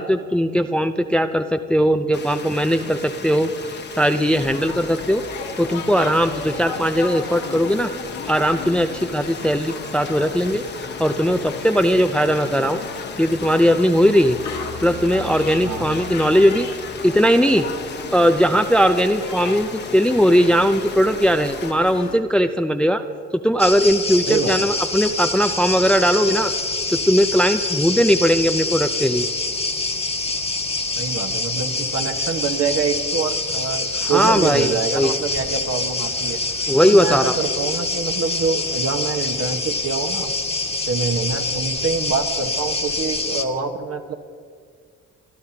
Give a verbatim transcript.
तो तुम उनके फॉर्म पे क्या कर सकते हो, उनके फॉर्म को मैनेज कर सकते हो, सारी चीज़ें हैंडल कर सकते हो, तो तुमको आराम से दो चार पाँच जगह एफर्ट करोगे ना, आराम से तुम्हें अच्छी खासी सैलरी साथ में रख लेंगे। और तुम्हें सबसे बढ़िया जो फ़ायदा मैं कर रहा हूँ क्योंकि तुम्हारी अर्निंग हो ही रही है, प्लस तुम्हें ऑर्गेनिक फार्मिंग की नॉलेज होगी। इतना ही नहीं, जहाँ पे ऑर्गेनिक फार्मिंग की सेलिंग हो रही है, जहाँ उनके प्रोडक्ट क्या रहे, तुम्हारा उनसे भी कलेक्शन बनेगा। तो तुम अगर इन फ्यूचर क्या नाम अपने अपना फॉर्म वगैरह डालोगे ना, तो तुम्हें क्लाइंट ढूंढने नहीं पड़ेंगे अपने प्रोडक्ट के लिए। सही बात है, मतलब कि कनेक्शन बन जाएगा एक तो। और हाँ भाई, मतलब क्या क्या प्रॉब्लम आती है वही बता रहा हूँ ना कि मतलब जो जहाँ मैं इंटर्नशिप किया हूँ ना छः महीने में, उनसे ही बात करता हूँ क्योंकि वहाँ पर मैं मतलब